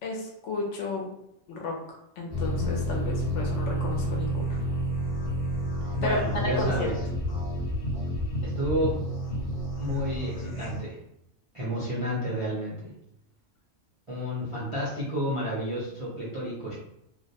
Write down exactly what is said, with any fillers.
Escucho rock, entonces tal vez por eso no reconozco ninguna. Pero Bueno, están ya inconscientes. sabes, estuvo muy excitante, emocionante realmente. Un fantástico, maravilloso, pletórico